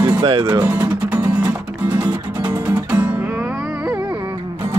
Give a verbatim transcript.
Не знаю этого.